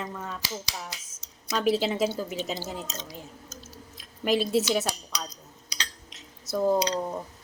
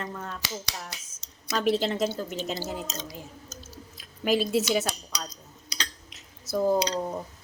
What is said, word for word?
ng mga prutas. Mabili ka ng ganito, bili ka ng ganito. Ayan. Mahilig din sila sa avocado. So,